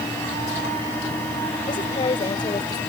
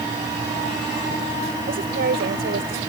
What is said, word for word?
Missus Perry's answer was